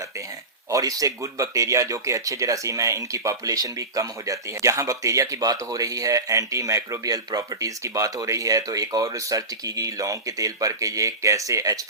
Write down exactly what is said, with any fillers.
जाते हैं और इससे गुड बैक्टीरिया जो कि अच्छे जरासीम हैं इनकी पॉपुलेशन भी कम हो जाती है। जहां बैक्टीरिया की बात हो रही है, एंटी माइक्रोबियल प्रॉपर्टीज़ की बात हो रही है, तो एक और रिसर्च की गई लौंग के तेल पर कि ये कैसे एच